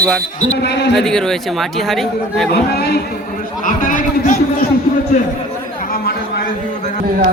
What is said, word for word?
এবার এদিকে রয়েছে মাটি হাড়ি এবং